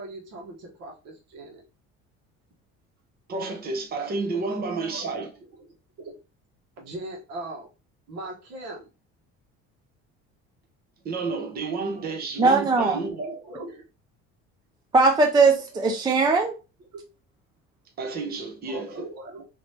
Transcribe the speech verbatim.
Are you talking to Prophetess Janet? Prophetess, I think the one by my side. Jan, uh, Ma Kim. No, no, the one there's no, one. No. Prophetess Sharon? I think so, yeah.